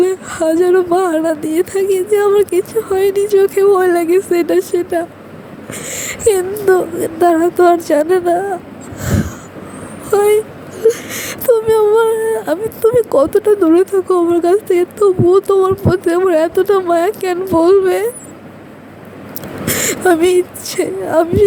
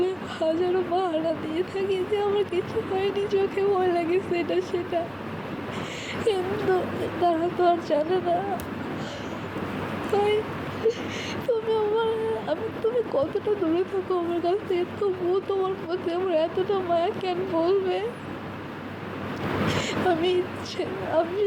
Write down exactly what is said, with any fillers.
হাজারো ভাড়া দিয়ে থাকি যে আমার কিছু হয়নি, চোখে ভয় লাগে সেটা সেটা কিন্তু তারা তো আর জানে না। ভাই তুমি আমার আমি তুমি কতটা দূরে থাকো আমার কাছ থেকে, তবুও তোমার প্রতি আমার এতটা মায়া কেন বলবে? আমি ইচ্ছে আমি